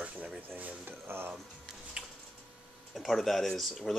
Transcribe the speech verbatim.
and everything, and um, and part of that is we're